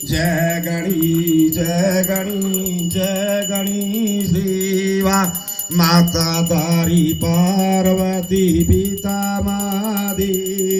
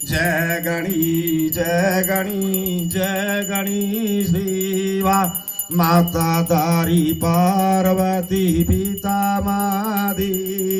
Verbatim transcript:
जय गणी जय गणी जय गणी शिवा माता तारी पार्वती पिता महादेव।